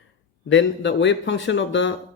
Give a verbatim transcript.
Then the wave function of the